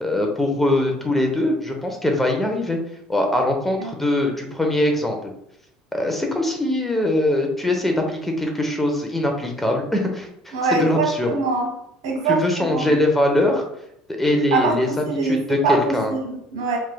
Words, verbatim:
Euh, pour euh, tous les deux, je pense qu'elle va y arriver. Euh, À l'encontre de, du premier exemple. Euh, c'est comme si euh, tu essaies d'appliquer quelque chose inapplicable. C'est Ouais, de l'absurde. exactement. Tu veux changer Exactement. les valeurs et les, Alors que les habitudes c'est de c'est pas quelqu'un. possible. Ouais.